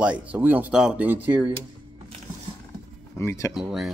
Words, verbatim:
light. So we're gonna start with the interior. Let me take my around.